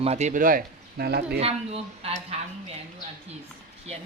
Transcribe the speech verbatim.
มาที่ไปด้วยน่ารักดีทำดูถามแหวนดูอาทิตย์เขียน